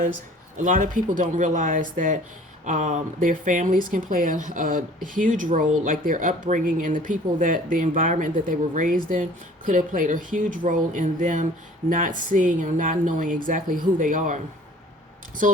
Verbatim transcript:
A lot of people don't realize that um, their families can play a, a huge role, like their upbringing and the people that the environment that they were raised in could have played a huge role in them not seeing or not knowing exactly who they are. So